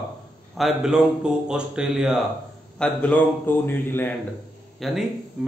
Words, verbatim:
I belong to Australia, I belong to New Zealand, यानी